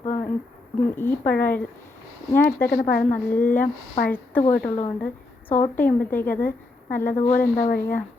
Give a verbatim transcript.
അപ്പോൾ ഈ പഴം ഞാൻ എടുത്തേക്കുന്ന പഴം നല്ല പഴുത്ത് പോയിട്ടുള്ളതുകൊണ്ട് സോട്ട് ചെയ്യുമ്പോഴത്തേക്കത് നല്ലതുപോലെ എന്താ പറയുക